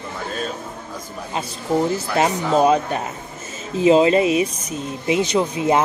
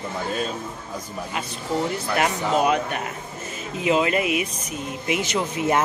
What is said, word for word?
Amarelo, azul marinho. As cores da moda. E olha esse, bem jovial.